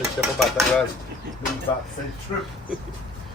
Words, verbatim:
Siya pa bata guys. Nung back sa trip.